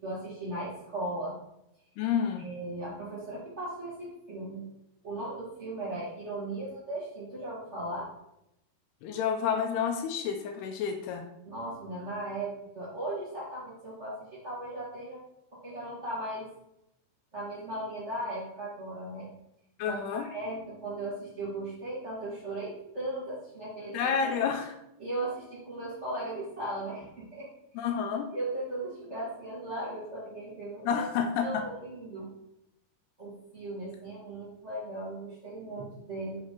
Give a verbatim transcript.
eu assisti na escola. Hum. E a professora que passou esse filme. O nome do filme era Ironias do Destino. Tu já ouviu falar? Já ouvi falar, mas não assisti, você acredita? Nossa, menina, na época. Hoje, certamente, se eu for assistir, talvez já esteja. Porque já não tá mais na mesma linha da época agora, né? Mas na Aham. época, quando eu assisti, eu gostei tanto, eu chorei tanto assistindo aquele filme. Sério? E eu assisti com meus colegas de sala, né? E Aham. eu tentando enxugar assim as lágrimas com aquele filme, porque é tão lindo. O filme, assim, é muito legal. Eu gostei muito dele.